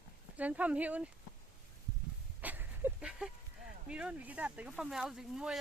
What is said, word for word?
Lên phẩm hiệu này. Mi đôn vì cái đạp tới cái phẩm mèo dính môi